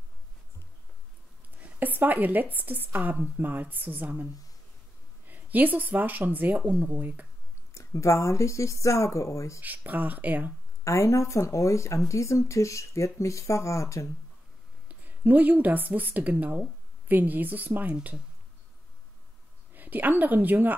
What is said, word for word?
Es war ihr letztes Abendmahl zusammen. Jesus war schon sehr unruhig. »Wahrlich, ich sage euch«, sprach er, »einer von euch an diesem Tisch wird mich verraten.« Nur Judas wusste genau, wen Jesus meinte. Die anderen Jünger